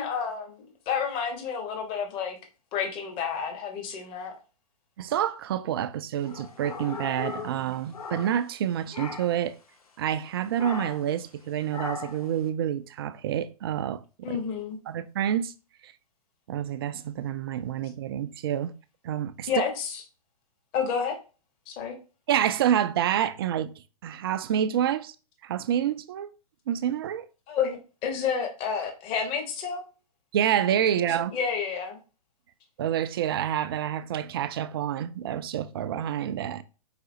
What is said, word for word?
Um, that reminds me a little bit of like Breaking Bad. Have you seen that? I saw a couple episodes of Breaking Bad, uh, but not too much into it. I have that on my list because I know that was like a really, really top hit. Uh, with Mm-hmm. other friends. I was like, that's something I might want to get into. Um, I still, Yeah, it's. Oh, go ahead. Sorry. yeah, I still have that and like Housemaid's Wives, Housemaid's Wife. I'm saying that right? Oh, is it uh Handmaid's Tale? Yeah, there you go. Yeah, yeah, yeah. Those are two that I have that I have to like catch up on. That I'm so far behind that.